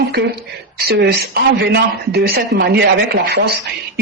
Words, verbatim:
que ce, en venant de cette manière avec la force,